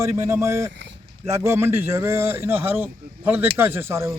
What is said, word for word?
ફેબ્રુઆરી મહિનામાં એ લાગવા માંડી છે. હવે એનો સારો ફળ દેખાય છે સારો.